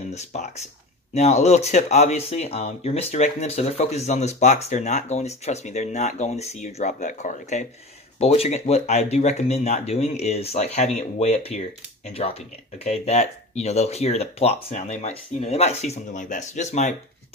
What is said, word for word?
in this box. Now, a little tip, obviously, um, you're misdirecting them, so their focus is on this box. They're not going to, trust me, they're not going to see you drop that card, okay? But what you're what I do recommend not doing is like having it way up here and dropping it, okay? That, you know, they'll hear the plop sound. They might, you know, they might see something like that. So just my